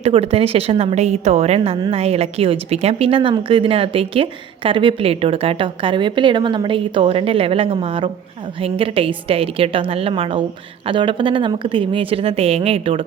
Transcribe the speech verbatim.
ഇട്ട് കൊടുത്തതിന് ശേഷം നമ്മുടെ ഈ തോരൻ നന്നായി ഇളക്കി യോജിപ്പിക്കാം. പിന്നെ നമുക്ക് ഇതിനകത്തേക്ക് കറിവേപ്പില ഇട്ട് കൊടുക്കാം കേട്ടോ. കറിവേപ്പില ഇടുമ്പോൾ നമ്മുടെ ഈ തോരൻ്റെ ലെവൽ അങ്ങ് മാറും. ഭയങ്കര ടേസ്റ്റ് ആയിരിക്കും കേട്ടോ, നല്ല മണവും. അതോടൊപ്പം തന്നെ നമുക്ക് തിരുമ്മി വെച്ചിരുന്ന തേങ്ങ ഇട്ട് കൊടുക്കാം.